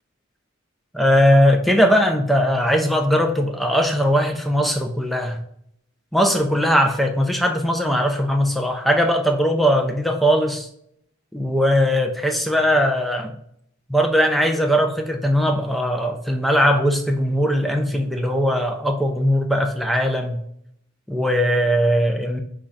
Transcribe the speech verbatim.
آه كده بقى انت عايز بقى تجرب تبقى اشهر واحد في مصر كلها. مصر كلها عارفاك، مفيش حد في مصر ما يعرفش محمد صلاح. حاجة بقى تجربة جديدة خالص. وتحس بقى برضه يعني عايز اجرب فكرة ان انا ابقى في الملعب وسط جمهور الانفيلد اللي هو اقوى جمهور بقى في العالم. و